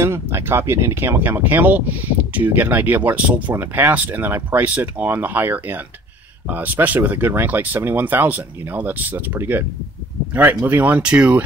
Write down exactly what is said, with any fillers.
I copy it into Camel Camel Camel to get an idea of what it sold for in the past, and then I price it on the higher end, uh, especially with a good rank like seventy-one thousand. You know, that's that's pretty good. All right, moving on to